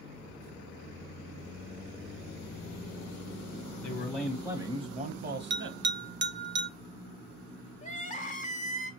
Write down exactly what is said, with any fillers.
They were Elaine Fleming's One False Step.